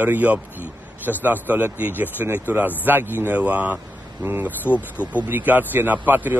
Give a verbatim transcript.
Ryjowki, szesnastoletniej dziewczyny, która zaginęła w Słupsku. Publikacje na Patrio.